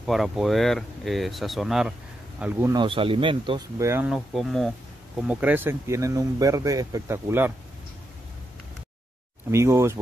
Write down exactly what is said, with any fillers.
para poder eh, sazonar algunos alimentos. Véanlos cómo, cómo crecen, tienen un verde espectacular. Amigos,